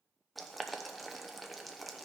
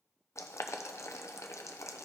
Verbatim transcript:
(no speech)